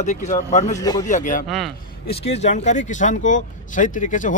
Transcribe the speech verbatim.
बाड़मेर जिले को दिया गया। इसकी जानकारी किसान को सही तरीके से